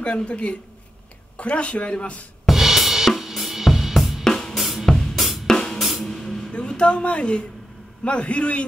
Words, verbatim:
今回の時クラッシュをやります。で歌う前にまずフィルイン